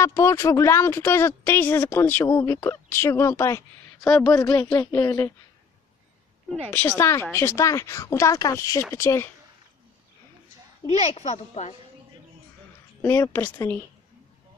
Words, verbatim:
Почва голямото, той за трийсет секунди ще го уби, ще го направи. Той е бърз, гледай, гледай, гледай. Ще стане, ще стане. От тази карта ще спечели. Гледай каква допада. Миро, престани.